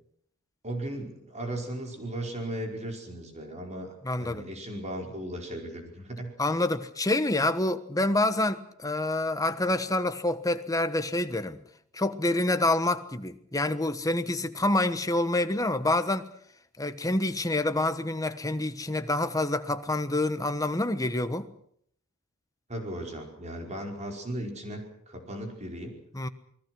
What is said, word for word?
O gün arasanız ulaşamayabilirsiniz beni ama hani Anladım. eşim banka ulaşabilir. Anladım. Şey mi ya, bu ben bazen e, arkadaşlarla sohbetlerde şey derim. Çok derine dalmak gibi. Yani bu seninkisi tam aynı şey olmayabilir ama bazen e, kendi içine ya da bazı günler kendi içine daha fazla kapandığın anlamına mı geliyor bu? Tabii hocam. Yani ben aslında içine kapanık biriyim. Hı.